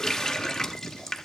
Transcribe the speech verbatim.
(no speech)